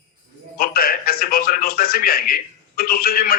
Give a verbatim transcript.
होता है, ऐसे बहुत सारे दोस्त ऐसे भी आएंगे, कोई दूसरे जो